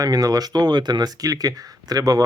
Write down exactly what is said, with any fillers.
самі налаштовуєте, наскільки треба вам